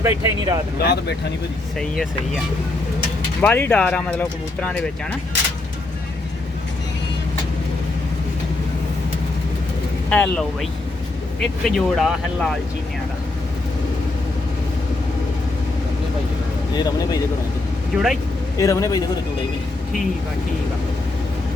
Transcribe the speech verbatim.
ਬੈਠਾ ਹੀ ਨਹੀਂ ਰਾਤ ਨੂੰ ਰਾਤ ਬੈਠਾ ਨਹੀਂ ਭਾਜੀ ਸਹੀ ਹੈ ਸਹੀ ਹੈ ਬਾਲੀ ਡਾਰ ਆ ਮਤਲਬ ਕਬੂਤਰਾਂ ਦੇ ਵਿੱਚ ਹਨਾ ਹੈਲੋ ਬਈ ਇੱਕ ਜੋੜਾ ਹੈ ਲਾਲ ਚੀਨਿਆਂ ਦਾ ਇਹ ਰਮਨੇ ਭਾਈ ਦੇ ਕੋਲ ਜੋੜਾ ਹੀ ਇਹ ਰਮਨੇ ਭਾਈ ਦੇ ਕੋਲ ਜੋੜਾ ਹੀ ਠੀਕ ਆ ਠੀਕ ਆ